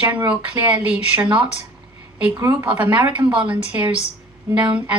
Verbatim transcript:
General Claire Lee Chennault, a group of American volunteers known as